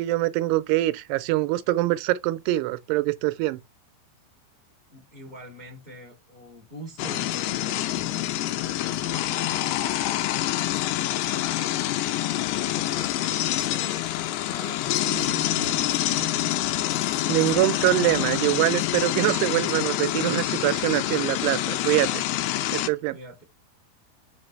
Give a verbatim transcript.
Yo me tengo que ir. Ha sido un gusto conversar contigo. Espero que estés bien. Igualmente, un gusto. Ningún problema. Yo igual espero que no se vuelva a repetir una situación así en la plaza. Cuídate. Que estés bien. Cuídate.